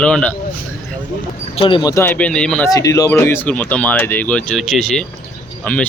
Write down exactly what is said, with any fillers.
నల్గొండ చూడండి మొత్తం అయిపోయింది. మన సిటీ లోపల తీసుకుని మొత్తం మాల్ అయితే వచ్చేసి అమ్మేసి